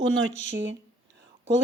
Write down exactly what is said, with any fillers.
уночі, коли